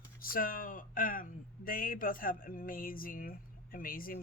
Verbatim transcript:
So um, they both have amazing, amazing